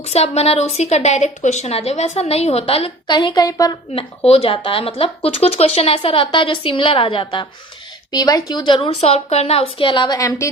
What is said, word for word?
से आप बना रहे उसी का डायरेक्ट क्वेश्चन आ जाए, वैसा नहीं होता, लेकिन कहीं कहीं पर हो जाता है। मतलब कुछ कुछ क्वेश्चन ऐसा रहता है जो सिमिलर आ जाता है। पी वाई क्यू जरूर सॉल्व करना, उसके अलावा एम टी